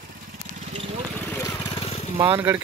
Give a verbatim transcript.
Mangarh